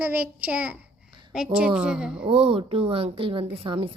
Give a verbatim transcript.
வச்ச வச்சது ஓ two uncle வந்து சாமி